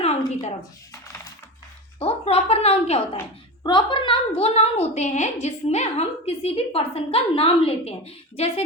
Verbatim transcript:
Noun की तरफ। तो प्रॉपर नाउन क्या होता है? प्रॉपर नाउन वो नाउन होते हैं जिसमें हम किसी भी पर्सन का नाम लेते हैं। जैसे